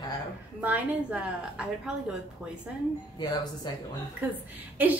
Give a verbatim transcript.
Uh, Mine is, uh, I would probably go with Poison. Yeah, that was the second one. Because it's